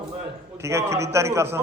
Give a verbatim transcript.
ਠੀਕ ਹੈ, ਖਰੀਦਦਾਰੀ ਕਰ ਸਕਦੇ